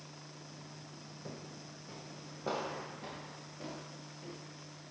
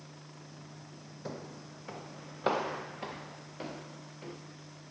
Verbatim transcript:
(no speech)